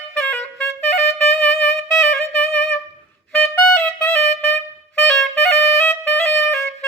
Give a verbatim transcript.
(no speech)